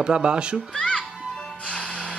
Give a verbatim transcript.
Pra baixo.